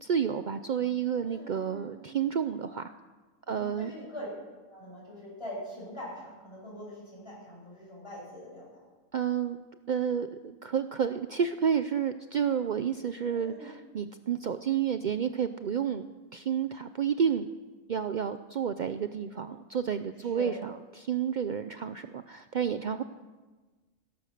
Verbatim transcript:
自由吧，作为一个那个听众的话，呃嗯，呃，可可其实可以是就是我意思是，你你走进音乐节，你可以不用听它，不一定要要坐在一个地方，坐在你的座位上听这个人唱什么，但是演唱会